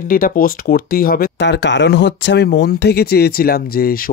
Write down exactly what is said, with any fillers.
এটা পোস্ট করতেই হবে, তার কারণ হচ্ছে আমি মন থেকে চেয়েছিলাম যে